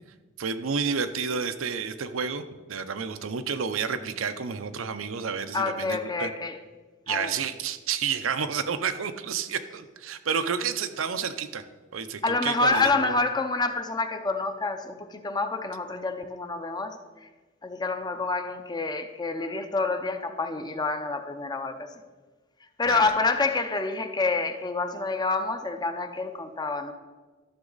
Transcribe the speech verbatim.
Fue muy divertido este, este juego, de verdad me gustó mucho, lo voy a replicar con mis otros amigos a ver si Ok, también les ok, gusta ok. y A a ver si, ver, si llegamos a una conclusión. Pero creo que estamos cerquita, oíste, a creo lo que mejor, cuando a lo ya... mejor con una persona que conozcas un poquito más, porque nosotros ya tiempo no nos vemos. Así que a lo mejor con alguien que, que lidies todos los días capaz y, y lo hagan a la primera o algo así. Pero Dale. acuérdate que te dije que, que igual si no llegábamos, el gane aquel contaba, ¿no?